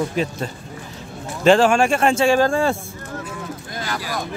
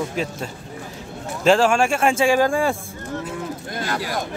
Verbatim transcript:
Bo'lib ketdi. Dadaxon aka qanchaga berdingiz?